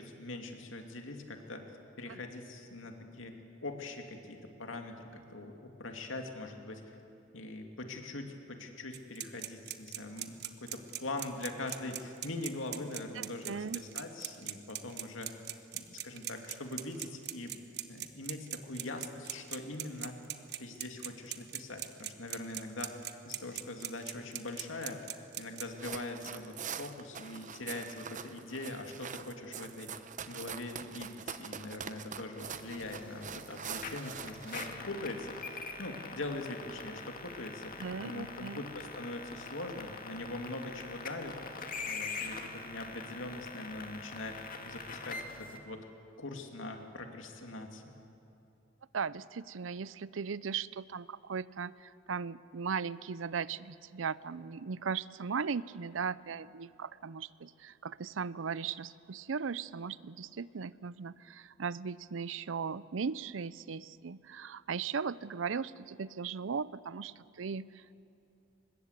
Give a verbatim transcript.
меньше всё делить, как-то переходить на такие общие какие-то параметры, как-то у упрощать, может быть, и по чуть-чуть, по чуть-чуть переходить. Не знаю, м, какой-то план для каждой мини-главы, наверно, тоже Мгм. расписать, и потом уже, скажем так, чтобы видеть и, э, иметь такую ясность, что именно ты здесь хочешь написать. Потому что, наверное, иногда из-за того, что задача очень большая, иногда сбивается вот фокус и теряется вот эта идея, а что ты хочешь в этой главе видеть. И, наверное, это тоже влияет на вот это обсуждение, потому что немного путается. Ну, делает вид, точнее, что путается, Мгм. ему как будто становится сложно, на него много чего давит, вот, и эта неопределенность, наверно, начинает запускать вот этот вот курс на прокрастинацию. Ну да, действительно, если ты видишь, что там какой-то там маленькие задачи для тебя там не не кажутся маленькими, да, ты в них как-то, может быть, как ты сам говоришь, расфокусируешься, может быть, действительно их нужно разбить на еще меньшие сессии. А еще вот ты говорил, что тебе тяжело, потому что ты